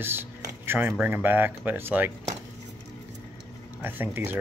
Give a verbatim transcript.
Just try and bring them back, but it's like, I think these are